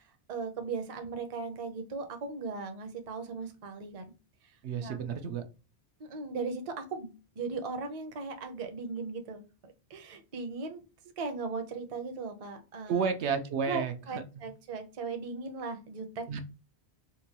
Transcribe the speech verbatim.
eee, kebiasaan mereka yang kayak gitu aku nggak ngasih tahu sama sekali kan. Iya Nah sih, bener juga. mhm, dari situ aku jadi orang yang kayak agak dingin gitu, dingin terus kayak nggak mau cerita gitu loh Kak, eee Cuek ya, cuek, cuek. cuek cuek cuek, cewek dingin lah, jutek.